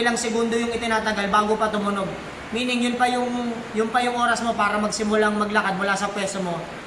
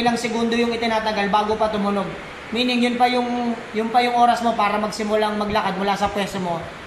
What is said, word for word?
ilang segundo yung itinatagal bago pa tumunog. Meaning, yun pa yung, yun pa yung oras mo para magsimulang maglakad mula sa pwesto mo